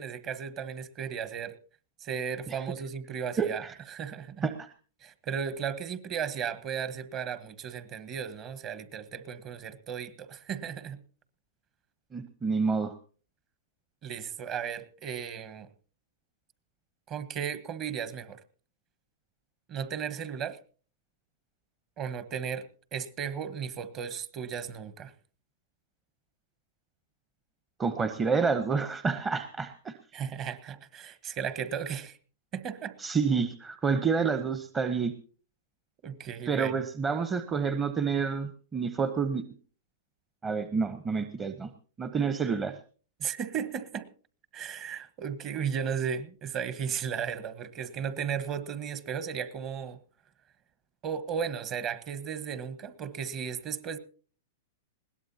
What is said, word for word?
En ese caso yo también escogería ser, ser famoso sin privacidad. Pero claro que sin privacidad puede darse para muchos entendidos, ¿no? O sea, literal te pueden conocer todito. Ni modo. Listo, a ver, em, ¿con qué convivirías mejor? ¿No tener celular o no tener espejo ni fotos tuyas nunca? Con cualquiera de las dos. Es que la que toque. Sí, cualquiera de las dos está bien. Ok, Pero bueno. pues vamos a escoger no tener ni fotos ni... A ver, no, no mentiras, no. No tener celular. Ok, uy, yo no sé, está difícil la verdad, porque es que no tener fotos ni espejo sería como, o, o bueno, ¿será que es desde nunca? Porque si es después,